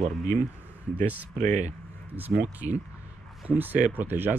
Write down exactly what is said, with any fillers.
Vorbim despre smochin, cum se protejează